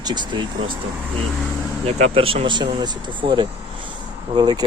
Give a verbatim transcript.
Чик стоїть просто. І яка перша машина на світофорі? Велике